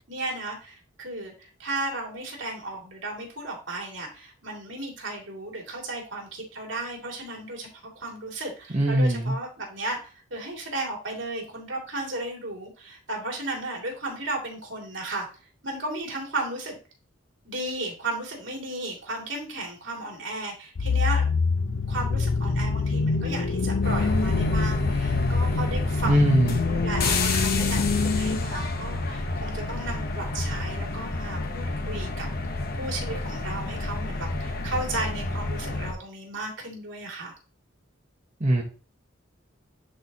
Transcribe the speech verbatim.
เนี่ยนะคือถ้าเราไม่แสดงออกหรือเราไม่พูดออกไปเนี่ยมันไม่มีใครรู้หรือเข้าใจความคิดเราได้เพราะฉะนั้นโดยเฉพาะความรู้สึกอืแล้วโดยเฉพาะมแบบเนี้ยเออให้แสดงออกไปเลยคนรอบข้างจะได้รู้แต่เพราะฉะนั้นน่ะด้วยความที่เราเป็นคนน่ะค่ะมันก็มีทั้งความรู้สึกดีความรู้สึกไม่ดีความเข้มแข็งความอ่อนแอทีเนี้ยความรู้สึกอ่อนแอบางทีมันก็อยากที่จะปล่อยออกมาได้บ้างก็พอได้ฟัอืงมหลายๆคำและหลายๆให้ฟังก็คงจะต้องนำปรับใช้แล้วก็มาพูดคุยกับคู่ชีวิตของเราให้เขาเหมือนแบบเข้าใจในความรู้สึกเราตรงนี้มากขึ้นด้วยอะค่ะอืม